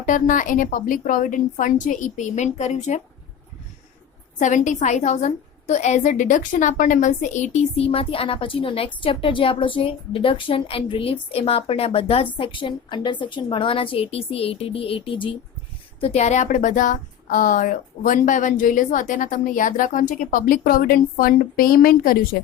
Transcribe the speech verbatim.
ડોક્ટરના એને public provident fund છે એ payment કર્યું છે સેવન્ટી ફાઈવ થાઉઝન્ડ. તો એઝ અ ડિડક્શન આપણને મળશે એટી સી માંથી. આના પછીનો નેક્સ્ટ ચેપ્ટર જે આપણો છે ડિડક્શન એન્ડ રિલીફ્સ, એમાં આપણને આ બધા જ સેક્શન અંડર સેક્શન ભણવાના છે, at C, at D, at જી. તો ત્યારે આપણે બધા વન બાય વન જોઈ લેશું. અત્યારના તમને યાદ રાખવાનું છે કે પબ્લિક પ્રોવિડન્ટ ફંડ પેમેન્ટ કર્યું છે